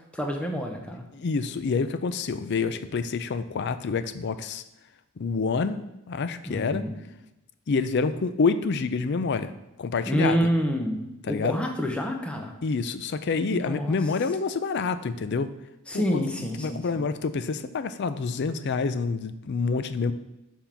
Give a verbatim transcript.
precisava de memória, cara. Isso, e aí o que aconteceu? Veio, acho que PlayStation quatro e o Xbox One, acho que era, uhum. e eles vieram com oito gigas de memória compartilhada. Hum, tá ligado? quatro já, cara? Isso, só que aí Nossa. a memória é um negócio barato, entendeu? Sim, Pô, sim. Tu sim, vai comprar sim. memória pro teu P C, você paga, sei lá, duzentos reais, um monte de memória.